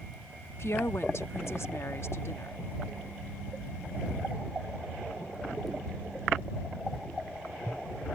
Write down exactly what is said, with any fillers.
Pierre went to Princess Mary's to dinner.